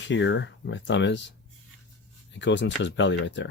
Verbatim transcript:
here, where my thumb is, it goes into his belly right there.